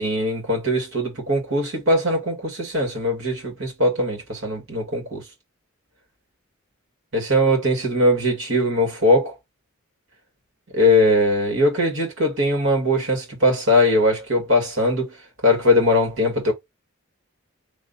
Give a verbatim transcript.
enquanto eu estudo para o concurso e passar no concurso esse ano. Esse é o meu objetivo principal atualmente, passar no, no concurso. Esse é, o- tem sido meu objetivo, meu foco. É, e eu acredito que eu tenho uma boa chance de passar, e eu acho que eu passando, claro que vai demorar um tempo até eu